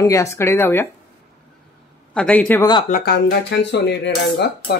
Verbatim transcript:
गॅसकडे जाऊया। आता इथे बघा आपला कांदा छान सोनेरी रंग